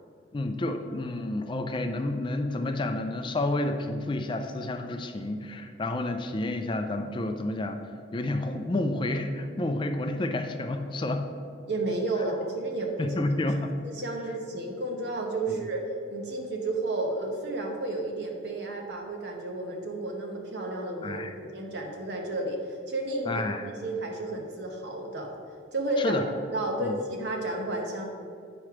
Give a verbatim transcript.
嗯，就嗯，OK，能能怎么讲呢？能稍微的平复一下思乡之情，然后呢，体验一下咱们就怎么讲，有点回梦回梦回国内的感觉吗？是吧？也没有了，其实也不仅没有吗？是思乡之情，更重要就是你进去之后，呃，虽然会有一点悲哀吧，会感觉我们中国那么漂亮的文物今天展出在这里，其实你内内哎，心还是很自豪的，就会感是的，觉到跟嗯。其他展馆相比。